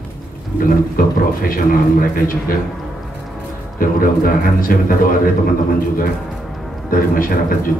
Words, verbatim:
dengan keprofesionalan mereka juga. Dan mudah-mudahan saya minta doa dari teman-teman juga, dari masyarakat juga.